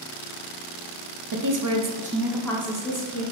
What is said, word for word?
With these words, the king of the foxes disappeared